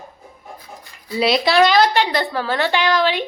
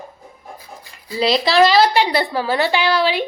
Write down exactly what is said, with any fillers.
લે કામ આવ્યા તા ને દસ માં મને તો આવ્યા વળી